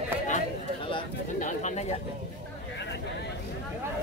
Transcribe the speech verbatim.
Anh thanh đó vậy.